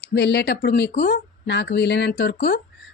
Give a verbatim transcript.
వెళ్ళేటప్పుడు మీకు నాకు వీలైనంత వరకు